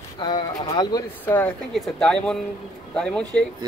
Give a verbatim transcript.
Uh, halberd is, uh, I think it's a diamond, diamond shape. Yeah.